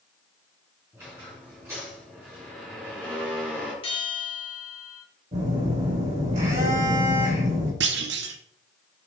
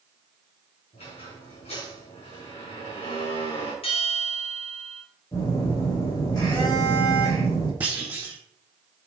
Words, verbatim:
(no speech)